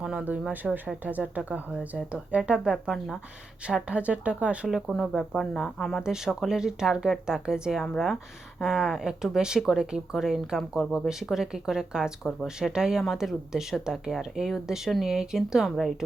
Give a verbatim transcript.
কোনো দুই মাসেও ষাট হাজার টাকা হয়ে যায়। তো এটা ব্যাপার না, ষাট হাজার টাকা আসলে কোনো ব্যাপার না। আমাদের সকলেরই টার্গেট থাকে যে আমরা একটু বেশি করে কী করে ইনকাম করব, বেশি করে কী করে কাজ করব, সেটাই আমাদের উদ্দেশ্য থাকে। আর এই উদ্দেশ্য নিয়েই কিন্তু আমরা ইউটিউব